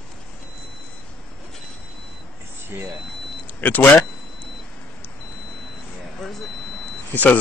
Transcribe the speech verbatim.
It's here. It's where? Yeah. Where is it? He says